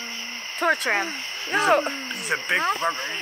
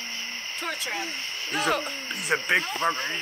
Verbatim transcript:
torture him. He's, no. a, he's a big fucker.